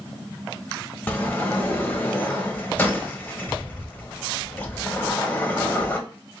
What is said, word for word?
(no speech)